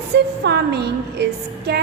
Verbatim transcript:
Intensive farming is